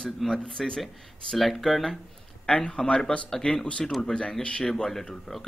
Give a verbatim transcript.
मदद से इसे सिलेक्ट करना है एंड हमारे पास अगेन उसी टूल पर जाएंगे, शेप बॉर्डर टूल पर। ओके,